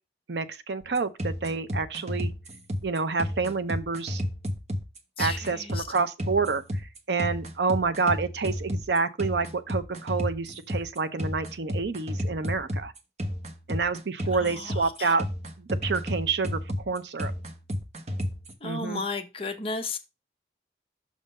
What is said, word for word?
Mexican Coke that they actually, you know, have family members access from Jeez. across the border. And oh my God, it tastes exactly like what Coca-Cola used to taste like in the nineteen eighties in America. And that was before they Oh. swapped out the pure cane sugar for corn syrup. Oh Mhm. my goodness.